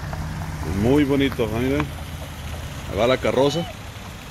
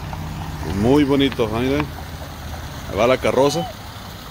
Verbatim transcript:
Muy bonito, miren. Ahí va la carroza.